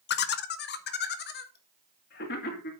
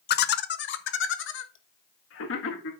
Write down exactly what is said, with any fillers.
(no speech)